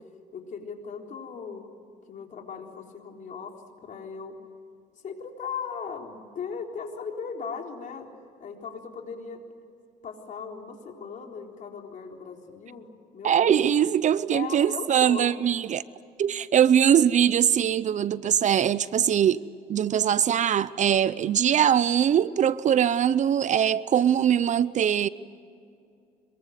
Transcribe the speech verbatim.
Eu queria tanto que meu trabalho fosse home office para eu sempre tá, ter, ter essa liberdade, né? Aí talvez eu poderia passar uma semana em cada lugar do Brasil. Meu É Deus. isso que eu fiquei É o meu pensando, sonho. amiga. Eu vi uns vídeos assim do, do pessoal, é tipo assim, de um pessoal assim, ah, é dia um procurando é, como me manter